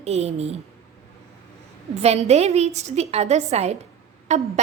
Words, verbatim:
Amy. When they reached the other side, a